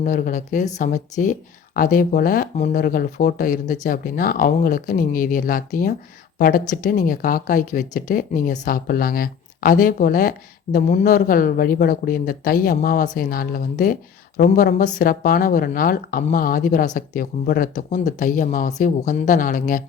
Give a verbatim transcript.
முன்னோர்களுக்கு சமைச்சு அதே போல் முன்னோர்கள் ஃபோட்டோ இருந்துச்சு அப்படின்னா அவங்களுக்கு நீங்கள் இது எல்லாத்தையும் படைச்சிட்டு நீங்கள் காக்காய்க்கு வச்சுட்டு நீங்கள் சாப்பிட்லாங்க. அதே போல் இந்த முன்னோர்கள் வழிபடக்கூடிய இந்த தை அமாவாசை நாளில் வந்து ரொம்ப ரொம்ப சிறப்பான ஒரு நாள். அம்மா ஆதிபராசக்தியை கும்பிட்றதுக்கும் இந்த தை அமாவாசை உகந்த நாளுங்க.